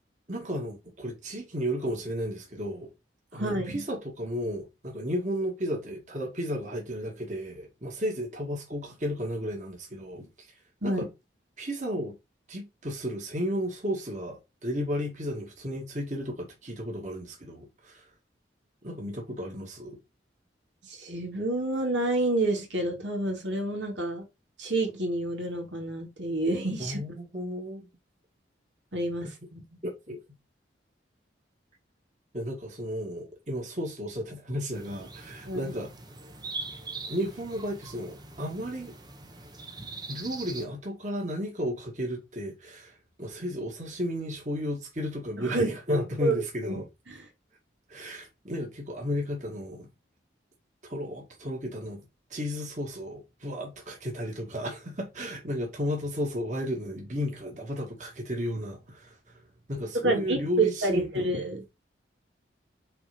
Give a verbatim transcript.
なんかあの、これ地域によるかもしれないんですけど、あの、ピはい。ザとかも、なんか日本のピザってただピザが入ってるだけで、まあせいぜいタバスコをかけるかなぐらいなんですけど、なんかはい。ピザをディップする専用のソースがデリバリーピザに普通についてるとかって聞いたことがあるんですけど、なんか見たことあります？自分はないんですけど、多分それもなんか地域によるのかなっていうあ印象がーあります。いや、なんかその、今ソースとおっしゃってた話だが、はい。なんか日本の場合ってその、あまり料理に後から何かをかけるって、まあ、せいぜいお刺身に醤油をつけるとかぐらいかなと思うんですけど、なんか結構アメリカってあの、とろーっととろけたのチーズソースをブワーっとかけたりとか、なんかトマトソースをワイルドに瓶からダバダバかけてるような、なんかとか、そういうディッ料理プしたりすシーンの、る。